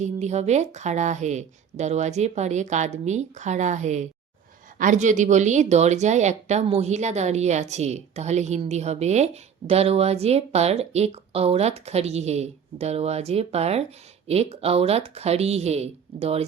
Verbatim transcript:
হিন্দি হবে খাড়া হে। দরওয়াজে পর এক আদমি খাড়া হে। আর যদি বলি দরজায় একটা মহিলা দাঁড়িয়ে আছে, তাহলে হিন্দি হবে দরওয়াজে পর এক औरत खड़ी है। दरवाजे पर एक औरत खड़ी है। दरवाजे